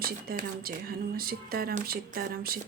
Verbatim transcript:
Sitaram Jai Hanuman Sitaram Sitaram Sitaram.